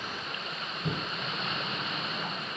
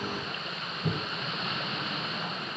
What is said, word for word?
(no speech)